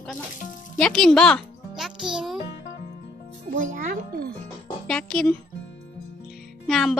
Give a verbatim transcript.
ก็เนาะอยากกินบ่อยากกินบ่อยากอยากกินงาม